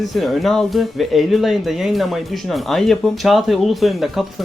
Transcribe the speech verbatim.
dizisini öne aldı ve Eylül ayında yayınlamayı düşünen Ay Yapım, Çağatay Ulusoy'un da kapısını